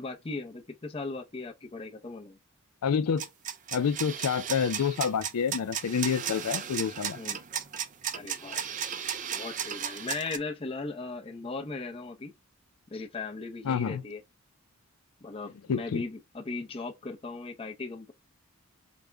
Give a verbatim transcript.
बाकी है मतलब कितने साल बाकी है आपकी पढ़ाई खत्म होने में? अभी तो अभी तो चार अ, दो साल बाकी है, मेरा सेकंड ईयर चल रहा है तो दो साल बाकी है। हम्म, अरे वाह, बहुत सही भाई। मैं इधर फिलहाल अ, इंदौर में रह रहा हूँ अभी। मेरी फैमिली भी हाँ यही हाँ, रहती है। मतलब ठीक मैं भी ठीक। अभी जॉब करता हूँ एक आईटी कंपनी।